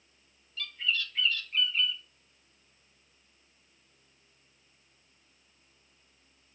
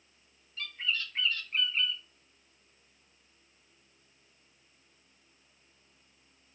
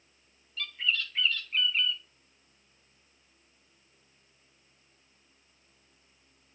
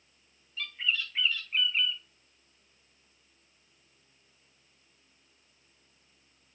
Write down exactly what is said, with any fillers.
(no speech)